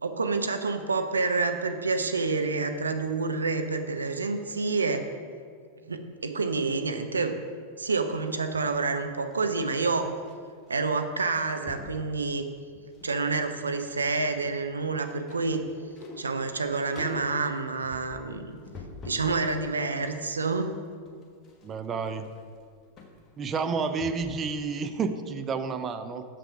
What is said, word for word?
Ho cominciato un po' per, per piacere a tradurre per delle agenzie e quindi niente, sì, ho cominciato a lavorare un po' così, ma io ero a casa, quindi cioè non ero fuori sede, nulla, per cui diciamo c'avevo la mia mamma, diciamo era diverso. Beh dai, diciamo avevi chi, chi ti dava una mano.